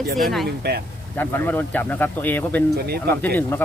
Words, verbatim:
เอฟซีหน่อยหนึ่งแปดอาจารย์ฝันว่าโดนจับนะครับตัวเอก็เป็นลำที่หนึ่งนะครับ